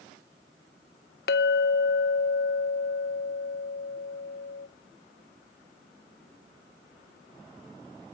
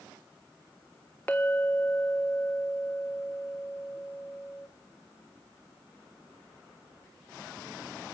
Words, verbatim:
(no speech)